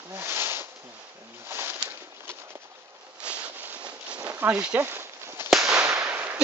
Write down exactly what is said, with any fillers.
A, już cię?